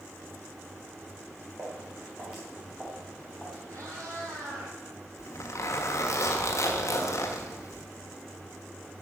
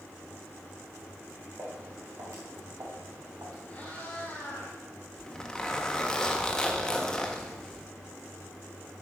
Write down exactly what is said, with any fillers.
(no speech)